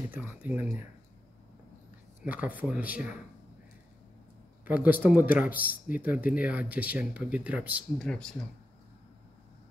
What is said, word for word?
Ito, tingnan niya. Naka-fall siya. Pag gusto mo drops, dito din i-adjust yan. Pag i-drops, drops lang.